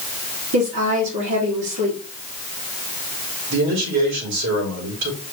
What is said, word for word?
His eyes were heavy with sleep. The initiation ceremony took